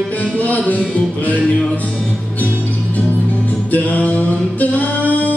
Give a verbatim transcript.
Ладанку пронес. Там, там.